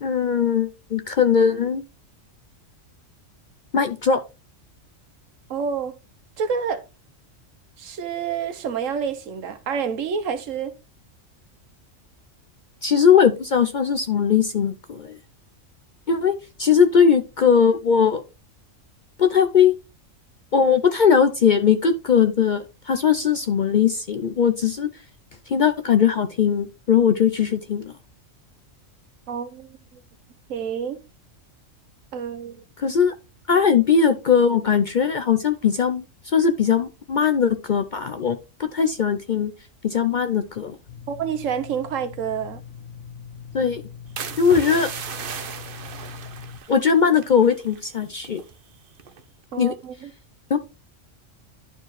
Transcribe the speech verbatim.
嗯，可能 mic drop。哦，这个是什么样类型的？R and B 还是？其实我也不知道算是什么类型的歌诶，因为其实对于歌我不太会，我我不太了解每个歌的它算是什么类型，我只是听到感觉好听，然后我就继续听了。哦，OK，嗯，可是 R and B 的歌，我感觉好像比较算是比较慢的歌吧，我不太喜欢听比较慢的歌。哦，你喜欢听快歌？对，因为我觉得我觉得慢的歌我会听不下去。你哦，有